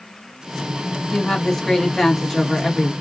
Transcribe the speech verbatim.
You have this great advantage over everyone.